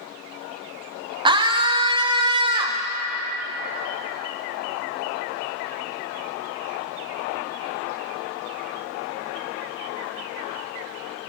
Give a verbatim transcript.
(no speech)